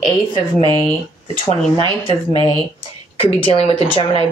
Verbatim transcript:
eighth of May, the twenty-ninth of May. You could be dealing with the Gemini